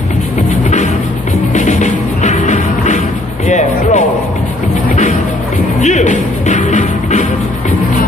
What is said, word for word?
Yeah, slow. Yeah.